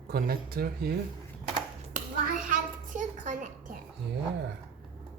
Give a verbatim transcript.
connector here. I have two connectors. Yeah.